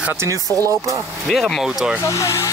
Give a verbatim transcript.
Gaat hij nu vol open? Weer een motor.